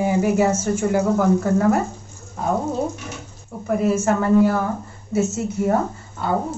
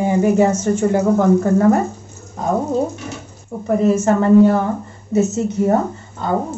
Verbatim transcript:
ए gas चूल्हा को बंद करनवा आउ ऊपर सामान्य देसी घी आउ